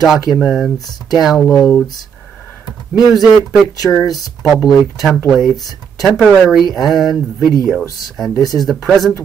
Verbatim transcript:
documents, downloads, music, pictures, public templates, temporary, and videos. And this is the present